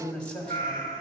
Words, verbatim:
necessity